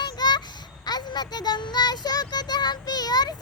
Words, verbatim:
आज मत गंगा शोकत हम पियर